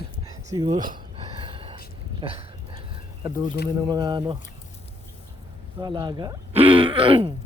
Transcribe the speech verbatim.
Siguro kadudumi ng mga ano, alaga.